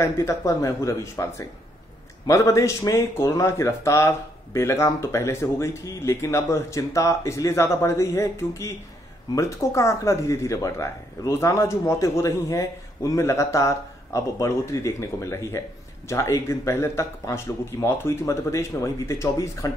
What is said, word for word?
MP तक पर मैं हूं रवीशपाल सिंह। मध्य प्रदेश में कोरोना की रफ्तार बेलगाम तो पहले से हो गई थी, लेकिन अब चिंता इसलिए ज्यादा बढ़ गई है क्योंकि मृतकों का आंकड़ा धीरे धीरे बढ़ रहा है। रोजाना जो मौतें हो रही हैं उनमें लगातार अब बढ़ोतरी देखने को मिल रही है। जहां एक दिन पहले तक पांच लोगों की मौत हुई थी मध्य प्रदेश में, वहीं बीते चौबीस घंटे